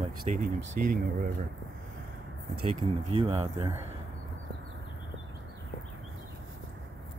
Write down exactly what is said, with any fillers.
like stadium seating or whatever, and taking the view out there.